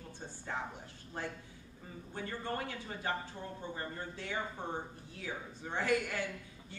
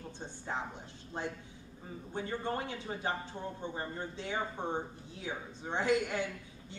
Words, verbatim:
to establish. Like, when you're going into a doctoral program, you're there for years, right? And